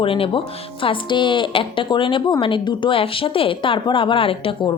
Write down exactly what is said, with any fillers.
করে নেব। ফার্স্টে একটা করে নেব, মানে দুটো একসাথে, তারপর আবার আরেকটা করব।